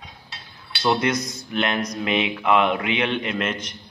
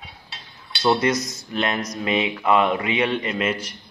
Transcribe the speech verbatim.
So this lens make a real image